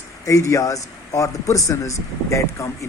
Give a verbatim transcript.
areas or the persons that come in